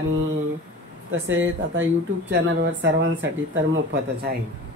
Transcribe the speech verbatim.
आणि तसेच आता यूट्यूब चॅनलवर सर्वांसाठी तर मोफतच आहे.